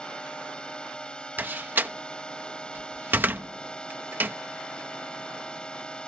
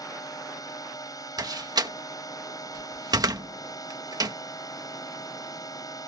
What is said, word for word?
(no speech)